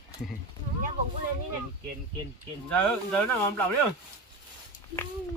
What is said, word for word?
Nha bụng của lên đi nè. Kiên kiên kiên. Giờ giờ nào làm lẩu đi rồi.